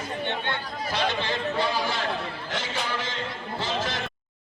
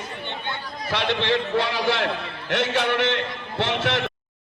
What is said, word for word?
Certificate পাওয়া যায়। এই কারণে পঞ্চায়েত